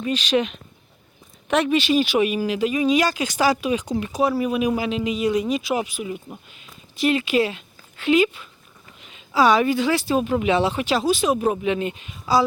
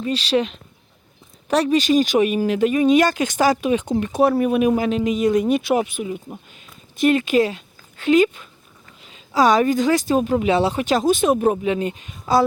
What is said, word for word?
Більше, так більше нічого їм не даю, ніяких стартових комбікормів вони в мене не їли, нічого абсолютно. Тільки хліб, а від глистів обробляла, хоча гуси оброблені, але